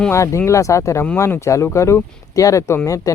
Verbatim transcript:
હું આ ઢીંગલા સાથે રમવાનું ચાલુ કરું ત્યારે તો મેં